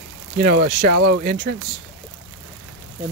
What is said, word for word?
you know, a shallow entrance.